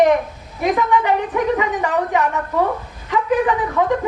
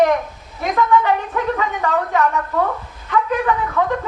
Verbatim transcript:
예상한 달리 최규산이 나오지 않았고 학교에서는 거듭